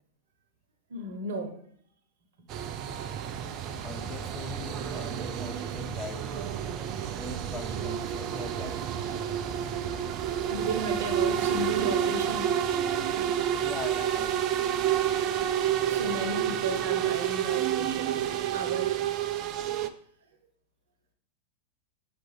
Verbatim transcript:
Hmm, no. Okay, so uh, there's also that means pumpkin signal that. And they matter about single operation. Yeah, yeah, yeah. So many people are dying by social hour.